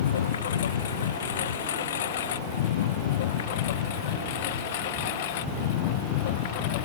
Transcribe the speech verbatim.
(no speech)